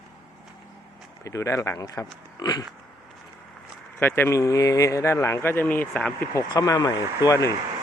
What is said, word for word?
ไปดูด้านหลังครับ ก็จะมีด้านหลังก็จะมีสามสิบหกเข้ามาใหม่ตัวหนึ่ง